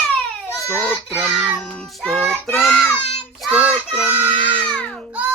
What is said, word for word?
స్తోత్రం స్తోత్రం స్తోత్రం.